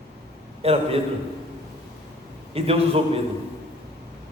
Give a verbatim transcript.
era Pedro. E Deus usou Pedro.